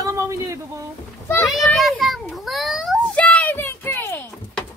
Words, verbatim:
Tell them what we need, boo boo. So we got some glue, shaving cream,